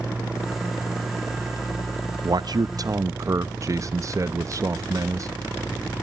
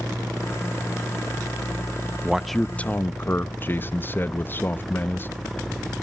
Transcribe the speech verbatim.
"Watch your tongue, Kirk," Jason said with soft menace.